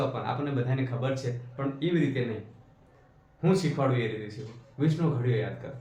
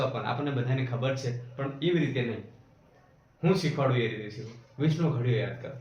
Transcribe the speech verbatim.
પણ આપણને બધાને ખબર છે, પણ એવી રીતે નહીં. હું શીખવાડું એ રીતે શીખો. વિષ્ણુ ઘડિયો યાદ કર.